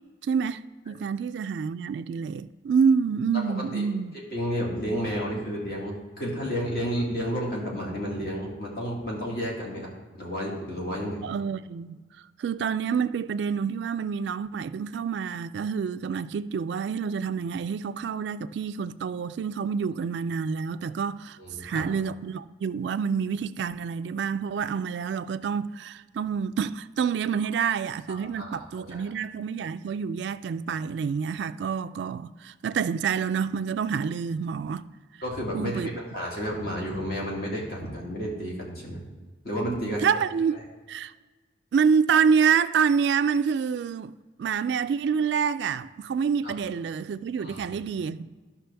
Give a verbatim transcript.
ใช่ไหมในการที่จะหางานอดิเรกอืมอืมแล้วปกติอืมพี่ปิงเนี่ยเลี้ยงแมวนี่คือเลี้ยงคือถ้าเลี้ยงเลี้ยงเลี้ยงร่วมกันกับหมานี่มันเลี้ยงมันต้องมันต้องแยกกันไหมครับหรือว่าหรือว่ายังไงเออคือตอนนี้มันเป็นประเด็นตรงที่ว่ามันมีน้องใหม่เพิ่งเข้ามาก็คือกำลังคิดอยู่ว่าเอ๊ะเราจะทำยังไงให้เขาเข้าได้กับพี่คนโตซึ่งเขามาอยู่กันมานานแล้วแต่ก็อืมครับหารือกับคุณหมออยู่ว่ามันมีวิธีการอะไรได้บ้างเพราะว่าเอามาแล้วเราก็ต้องต้องต้องต้องเลี้ยงมันให้ได้อะคือให้มันอ่าปรับตัวเข้าใจครับกันให้ได้เพราะไม่อยากให้เขาอยู่แยกกันไปอะไรอย่างเงี้ยค่ะก็ก็ก็ตัดสินใจแล้วเนาะมันก็ต้องหารือหมอก็คือแบบไม่ได้ดูไป มีปัญหาใช่ไหมหมาอยู่กับแมวมันไม่ได้กัดกันไม่ได้ตีกันใช่ไหมหรือว่ามันตีกันถ้ามันมันตอนเนี้ยตอนเนี้ยมันคือหมาแมวที่รุ่นแรกอ่ะเขาไม่มีประเด็นเลยคือเขาอยู่ด้วยกันได้ดี